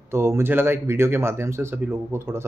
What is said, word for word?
तो मुझे लगा एक वीडियो के माध्यम से सभी लोगों को थोड़ा सा